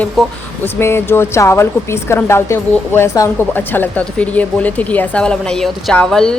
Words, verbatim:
को उसमें जो चावल को पीस कर हम डालते हैं वो वो ऐसा उनको अच्छा लगता है। तो फिर ये बोले थे कि ऐसा वाला बनाइएगा। तो चावल